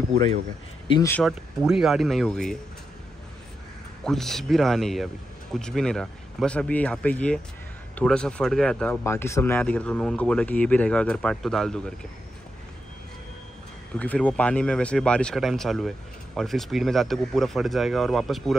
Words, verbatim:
पूरा ही हो गया। इन शॉर्ट पूरी गाड़ी नहीं हो गई है, कुछ भी रहा नहीं है अभी, कुछ भी नहीं रहा। बस अभी यहाँ पे ये थोड़ा सा फट गया था, बाकी सब नया दिख रहा था। तो मैं उनको बोला कि ये भी रहेगा अगर पार्ट तो डाल दो करके, क्योंकि फिर वो पानी में वैसे भी बारिश का टाइम चालू है और फिर स्पीड में जाते को पूरा फट जाएगा और वापस पूरा